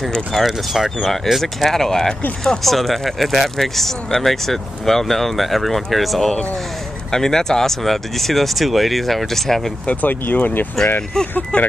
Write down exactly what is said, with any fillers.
single car in this parking lot is a Cadillac, so that that makes that makes it well known that everyone here is old. I mean, that's awesome though. Did you see those two ladies that were just having? That's like you and your friend. And a